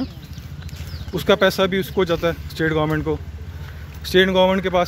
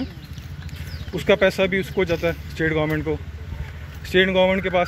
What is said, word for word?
उसका पैसा भी उसको जाता है, स्टेट गवर्नमेंट को। स्टेट गवर्नमेंट के पास